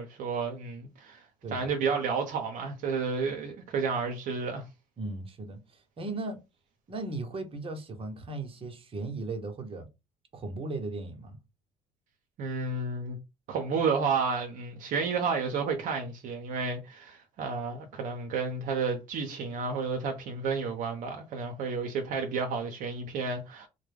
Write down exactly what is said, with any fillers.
说，嗯，当然就比较潦草嘛，这是可想而知的。嗯，是的。哎，那那你会比较喜欢看一些悬疑类的或者恐怖类的电影吗？嗯，恐怖的话，嗯，悬疑的话，有时候会看一些，因为呃，可能跟它的剧情啊，或者说它评分有关吧，可能会有一些拍的比较好的悬疑片，